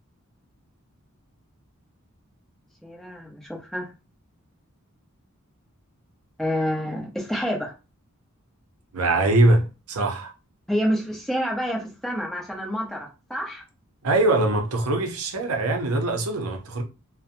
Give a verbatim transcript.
شارع بشوفها. آه السحابة. لعيبة صح. هي مش في الشارع بقى، هي في السماء عشان المطرة، صح؟ ايوه لما بتخرجي في الشارع يعني، ده اللي اقصده لما بتخرج.